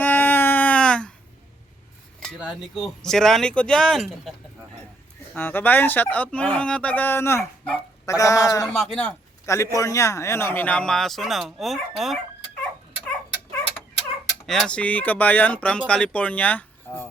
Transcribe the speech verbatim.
Ah, si Rani ko. Si Rani ko diyan. Ah, kabayan, shout out mo yung mga taga ano, taga, taga maso ng makina. California. Ayun oh, minamaso na oh. Oh, oh. Ayan si kabayan from California.